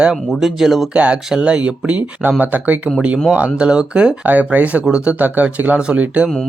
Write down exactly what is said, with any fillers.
முடிஞ்ச அளவுக்கு ஆக்ஷன்ல எப்படி நம்ம தக்க வைக்க முடியுமோ அந்த அளவுக்கு பிரைஸை கொடுத்து தக்க வச்சுக்கலாம்னு சொல்லிட்டு